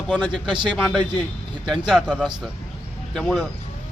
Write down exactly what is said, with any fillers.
कोणाचे कसे मांडायचे हे त्यांच्या हातात असतं. त्यामुळं